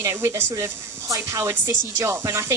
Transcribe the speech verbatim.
you know, with a sort of high-powered city job. And I think